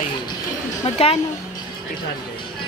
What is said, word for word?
Magkano? eight hundred.